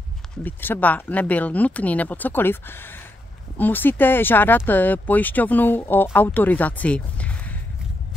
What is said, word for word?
by třeba nebyl nutný nebo cokoliv, musíte žádat pojišťovnu o autorizaci.